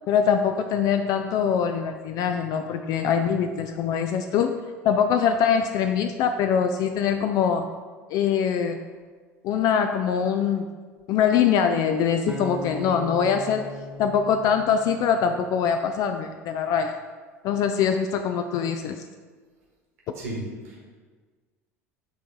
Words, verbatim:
pero tampoco tener tanto libertinaje, ¿no? Porque hay límites, como dices tú. Tampoco ser tan extremista, pero sí tener como eh, una, como un, una línea de, de decir como que no, no voy a hacer tampoco tanto así, pero tampoco voy a pasarme de la raya. Entonces sí, es justo como tú dices. Sí.